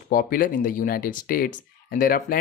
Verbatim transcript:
popular in the United States, and there are plenty